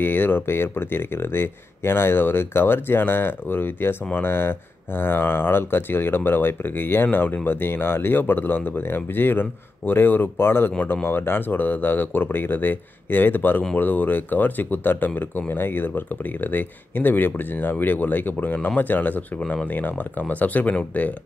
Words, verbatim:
எதிர்பார்ப்பை ஏற்படுத்தி இருக்கிறது. ஏன்னா இதில் ஒரு கவர்ச்சியான ஒரு வித்தியாசமான ஆடல் காட்சிகள் இடம்பெற வாய்ப்பு இருக்குது. ஏன் அப்படின்னு பார்த்தீங்கன்னா, லியோ படத்தில் வந்து பார்த்திங்கன்னா விஜயுடன் ஒரே ஒரு பாடலுக்கு மட்டும் அவர் டான்ஸ் ஆடுவதாக கூறப்படுகிறது. இதை வைத்து பார்க்கும்பொழுது ஒரு கவர்ச்சி குத்தாட்டம் இருக்கும் என எதிர்பார்க்கப்படுகிறது. இந்த வீடியோ பிடிச்சிருந்துச்சுன்னா வீடியோக்கு லைக் போடுங்க. நம்ம சேனலை சப்ஸ்கிரைப் பண்ணாமல் இருந்தீங்கன்னா மறக்காமல் சப்ஸ்கிரைப் பண்ணி விட்டு